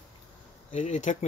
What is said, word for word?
It, it took me